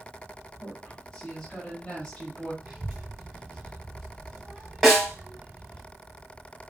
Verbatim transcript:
Oh, Zia's got a nasty boy.